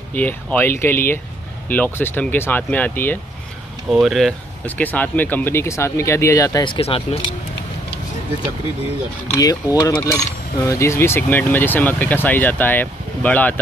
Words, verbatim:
ये ऑयल के लिए लॉक सिस्टम के साथ में आती है। और उसके साथ में कंपनी के साथ में क्या दिया जाता है, इसके साथ में ये चक्री दी जाती है। ये और मतलब जिस भी सेगमेंट में जैसे मक्के का साइज आता है, बड़ा आता